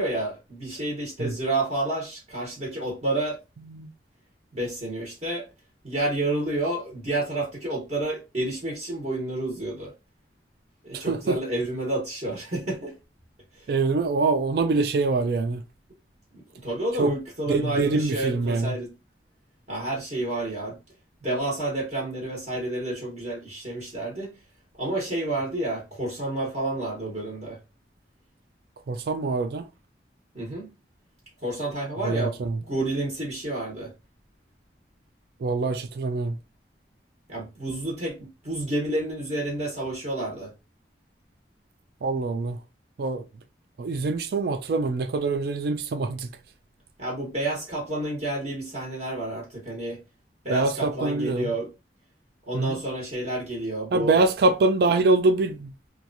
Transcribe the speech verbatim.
ya bir şeyde işte zürafalar karşıdaki otlara besleniyor işte. Yer yarılıyor. Diğer taraftaki otlara erişmek için boyunları uzuyordu. E çok güzel evrime de atışı var. Evrime ona bile şey var yani. Tabii o da kıtaların ayrılışı vesaire. Yani. Ya her şey var ya. Devasa depremleri vesaireleri de çok güzel işlemişlerdi. Ama şey vardı ya, korsanlar falan vardı o bölümde. Korsan mı vardı? Hı hı. Korsan tayfa var ya, gorilimsi bir şey vardı. Vallahi hiç hatırlamıyorum. Ya buzlu tek buz gemilerinin üzerinde savaşıyorlardı. Allah Allah. O, izlemiştim ama hatırlamıyorum. Ne kadar önceden izlemişsem artık. Ya bu Beyaz Kaplan'ın geldiği bir sahneler var artık. Hani Beyaz, Beyaz Kaplan, Kaplan geliyor. Ondan Hı. sonra şeyler geliyor. Ha, bu... Beyaz Kaplan'ın dahil olduğu bir